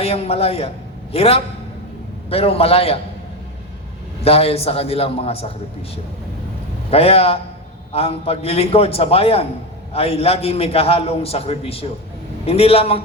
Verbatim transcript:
Malayang malaya. Hirap, pero malaya. Dahil sa kanilang mga sakripisyo. Kaya, ang paglilingkod sa bayan ay laging may kahalong sakripisyo. Hindi lamang